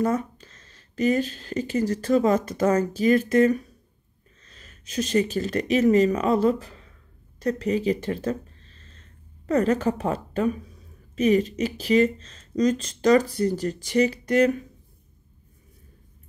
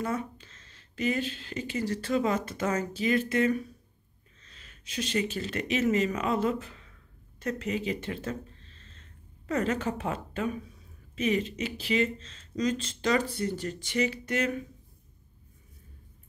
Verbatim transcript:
bir ikinci tığ battıdan girdim. Şu şekilde ilmeğimi alıp tepeye getirdim. Böyle kapattım. bir iki üç dört zincir çektim.